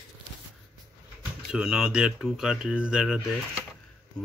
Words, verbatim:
So now there are two cartridges that are there.